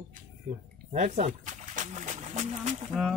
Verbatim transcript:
Action.